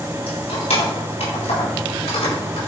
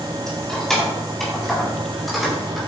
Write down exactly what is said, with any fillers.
(no speech)